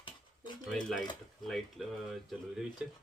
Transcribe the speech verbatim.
light light ਚਲੋ ਇਹਦੇ ਵਿੱਚ